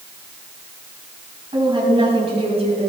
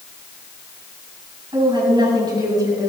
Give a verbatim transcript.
I will have nothing to do with your business.